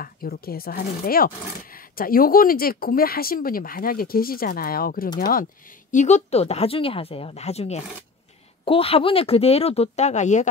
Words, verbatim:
이렇게 해서 하는데요. 자, 요거는 이제 구매하신 분이 만약에 계시잖아요. 그러면 이것도 나중에 하세요. 나중에. 그 화분에 그대로 뒀다가 얘가